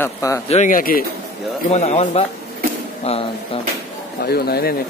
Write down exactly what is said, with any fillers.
Apa? Yuk nggak Ki? Gimana, aman Pak? Mantap. Ayo, nah ini nih